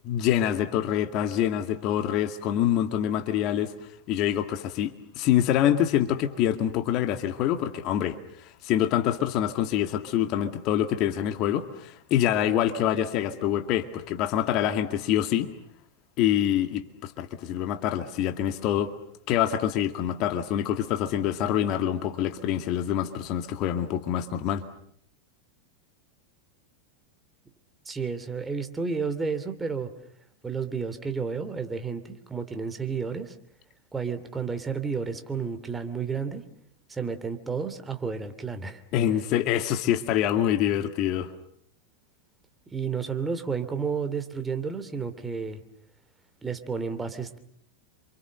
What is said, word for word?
llenas de torretas, llenas de torres, con un montón de materiales. Y yo digo, pues así, sinceramente siento que pierde un poco la gracia el juego porque, hombre, siendo tantas personas consigues absolutamente todo lo que tienes en el juego y ya da igual que vayas y hagas PvP, porque vas a matar a la gente sí o sí. Y, y, pues ¿para qué te sirve matarla? Si ya tienes todo, ¿qué vas a conseguir con matarlas? Lo único que estás haciendo es arruinarle un poco la experiencia de las demás personas que juegan un poco más normal. Sí, eso, he visto videos de eso, pero pues los videos que yo veo es de gente, como tienen seguidores, cuando cuando hay servidores con un clan muy grande, se meten todos a joder al clan. En se- eso sí estaría muy divertido. Y no solo los joden como destruyéndolos, sino que les ponen bases